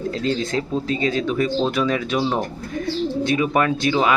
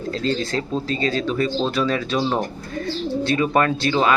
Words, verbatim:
দিয়ে দিছে প্রতি কেজি দৈহিক ওজনের জন্য জিরো পয়েন্ট জিরো